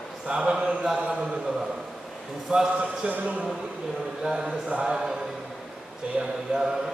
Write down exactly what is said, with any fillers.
സ്ഥാപനങ്ങൾ ഉണ്ടാക്കണമെന്നുള്ളതാണ്. ഇൻഫ്രാസ്ട്രക്ചറിനും കൂടി ഞങ്ങൾ എല്ലാവരുടെ സഹായം ചെയ്യാൻ തയ്യാറാണ്.